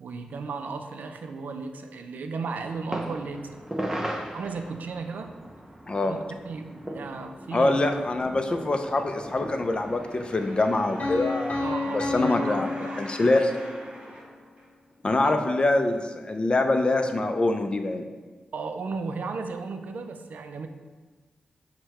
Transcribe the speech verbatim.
ويجمع نقاط في الاخر وهو اللي يكسب، اللي يجمع اقل نقاط هو اللي يكسب. عامله زي الكوتشينه كده. اه يعني في اه لا انا بشوف اصحابي اصحابي كانوا بيلعبوها كتير في الجامعه وكده، بس انا ما كانش ليا. انا اعرف اللي هي اللعبه اللي هي اسمها اونو دي باين. اه اونو، وهي عامله زي اونو كده بس يعني جامد